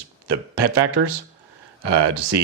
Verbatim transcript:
the pet factors uh, to see